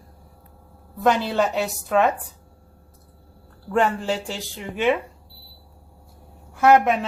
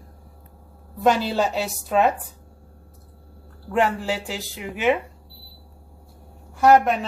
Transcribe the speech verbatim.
vanilla extract, granulated sugar, habanero